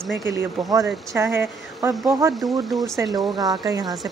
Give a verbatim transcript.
घूमने के लिए बहुत अच्छा है और बहुत दूर दूर से लोग आकर यहाँ से